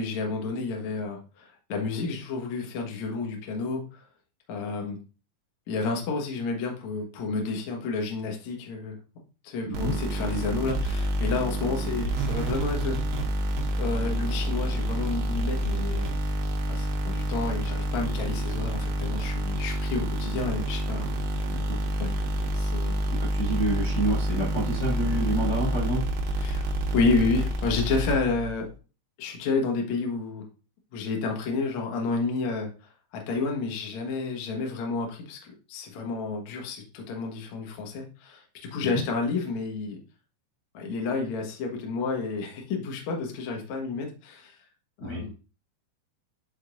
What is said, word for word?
J'ai abandonné, il y avait, heu, la musique, j'ai toujours voulu faire du violon ou du piano. Hem, il y avait un sport aussi que j'aimais bien pour pour me défier un peu, la gymnastique, heu, tu sais, pour essayer de faire les anneaux là. Mais là, en ce moment, c'est ça va vraiment être, heu, le chinois, j'ai vraiment m'y mettre, mais ah, ça prend du temps et j'arrive pas à me caler ces horaires en fait, tellement je suis je suis pris au quotidien et je sais pas, ouais, c'est Quand tu dis le le chinois, c'est l'apprentissage du du mandarin, par exemple? Oui, oui, oui. Bah, j'ai déjà fait, heu, je suis déjà allé dans des pays où où j'ai été imprégné, genre un an et demi, heu, à Taïwan, mais j'ai jamais jamais vraiment appris parce que c'est vraiment dur, c'est totalement différent du français. Puis du coup, j'ai Mmh mh. acheté un livre, mais il bah, il est là, il est assis à côté de moi et il bouge pas parce que j'arrive pas à m'y mettre. Oui. Hem